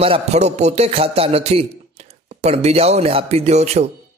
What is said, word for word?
મારા ફળો પોતે ખાતા નથી પણ બીજાઓને આપી દો છો.